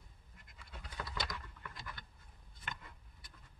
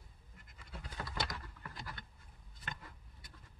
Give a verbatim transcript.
(no speech)